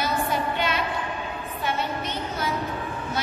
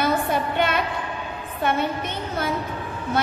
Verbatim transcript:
Now subtract seventeen month